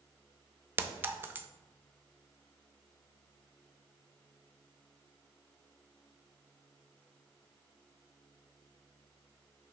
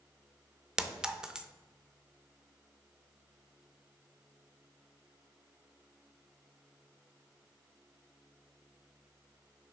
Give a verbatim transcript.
(no speech)